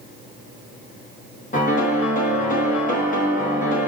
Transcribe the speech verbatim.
(no speech)